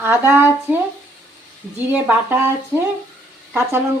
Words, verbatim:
আদা আছে, জিরে বাটা আছে, কাঁচা লঙ্কা